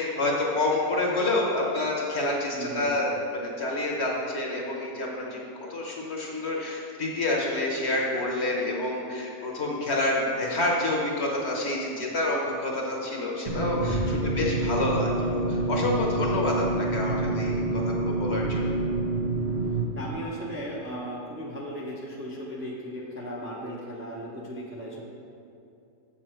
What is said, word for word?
হয়তো কম করে হলেও আপনারা যে খেলার চেষ্টাটা হুম। মানে চালিয়ে যাচ্ছেন এবং এই যে আপনার যে কত সুন্দর, সুন্দর স্মৃতি আসলে শেয়ার করলেন এবং প্রথম খেলার দেখার যে অভিজ্ঞতাটা, সেই যে জেতার অভিজ্ঞতাটা ছিল, সেটাও শুনে বেশ ভালো লাগলো। অসংখ্য ধন্যবাদ আপনাকে আমার সাথে এই কথাগুলো বলার জন্য। আমি আসলে আ খুবই ভালো লেগেছে শৈশবের এই ক্রিকেট খেলা, মার্বেল খেলা, লুকোচুরি খেলা এসব